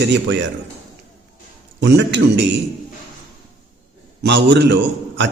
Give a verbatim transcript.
ఆశ్చర్యపోయారు. ఉన్నట్లుండి మా ఊరిలో